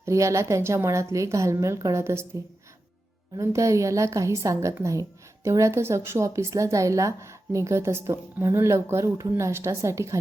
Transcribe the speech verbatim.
रियाला त्यांच्या मनातली घालमेल कळत असते, म्हणून त्या रियाला काही सांगत नाही. तेवढ्यातच अक्षू ऑफिसला जायला निघत असतो, म्हणून लवकर उठून नाश्त्यासाठी खाली